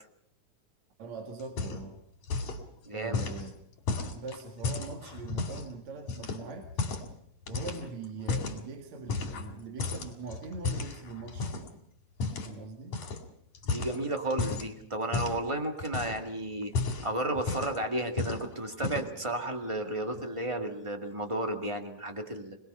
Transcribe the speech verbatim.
انا اتذكر جامد. بس فهو ماتش مكون من ثلاث مجموعات، وهو اللي بي... بيكسب اللي بيكسب مجموعتين هو اللي بيكسب الماتش. فاهم قصدي؟ دي جميلة خالص دي. طب انا والله ممكن يعني اجرب اتفرج عليها كده. انا كنت مستبعد بصراحة الرياضات اللي هي بال- بالمضارب، يعني من الحاجات اللي